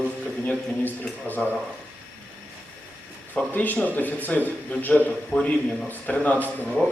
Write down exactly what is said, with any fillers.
в Кабінет міністрів Азарова. Фактично дефіцит бюджету порівняно з дві тисячі тринадцятим роком